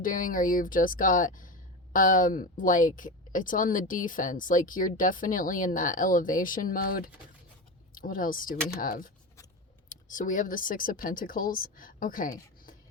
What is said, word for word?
doing, or you've just got, um, like, it's on the defense. Like, you're definitely in that elevation mode. What else do we have? So we have the Six of Pentacles. Okay.